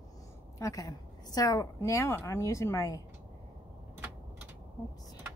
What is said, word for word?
Okay, so now I'm using my, oops,